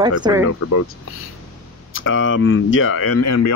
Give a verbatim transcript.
type window for boats. Um, yeah, and, and we